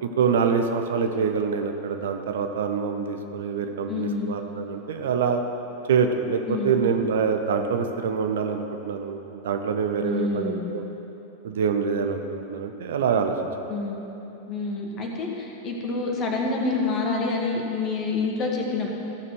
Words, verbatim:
ఇంకో నాలుగైదు సంవత్సరాలే చేయగలను నేనక్కడ. దాని తర్వాత అనుభవం తీసుకొని వేరే కంపెనీస్‌కి హుహు. మారుతానంటే అలా చేయొచ్చు. లేకపోతే హుహు. నేను నా దాంట్లోనే స్థిరంగా ఉండాలనుకుంటున్నాను. దాంట్లోనే వేరే వేరే హ్మ్. పద్ధతుల్లో ఉద్యోగం జేయాలనుకుంటున్నానంటే అలా ఆలోచించాలి. హ్మ్. హ్మ్. అయితే ఇప్పుడు సడెన్‌గా మీరు మారాలి అని మీ ఇంట్లో చెప్పినప్పుడు